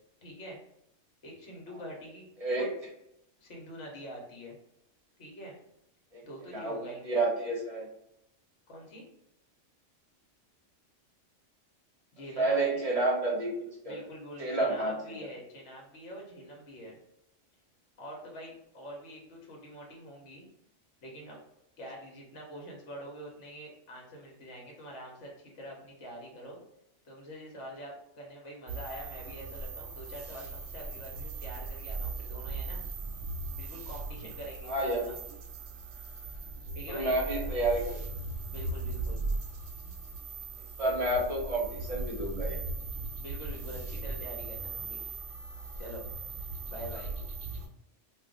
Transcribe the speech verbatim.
एक सिंधु घाटी की एक सिंधु नदी आती है, ठीक है। एक दो तो ये हो गई। नदी आती है शायद। कौन सी? शायद एक चेनाब नदी कुछ कर। बिल्कुल बिल्कुल, चेनाब भी है, चेनाब भी है और झेलम भी है। और तो भाई और भी एक दो छोटी मोटी होंगी, लेकिन अब क्या, जितना क्वेश्चंस पढ़ोगे उतने ही आंसर मिलते जाएंगे। तुम आराम से अच्छी तरह अपनी तैयारी करो। तुमसे ये सवाल जवाब करने में भाई मजा आया। मैं भी ऐसा करता हूँ, दो चार सवाल तुमसे अगली बार भी तैयार करके आता हूँ, फिर दोनों है ना बिल्कुल कंपटीशन करेंगे। हाँ यार, ठीक है भाई। मैं भी तैयारी बिल्कुल बिल्कुल, इस बार मैं आपको कंपटीशन भी दूंगा यार। बिल्कुल बिल्कुल, अच्छी तरह तैयारी करना होगी। चलो बाय बाय।